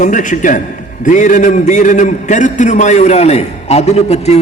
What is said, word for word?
സംരക്ഷിക്കാൻ ധീരനും വീരനും കരുത്തനുമായ ഒരാളെ അതിനു പറ്റിയ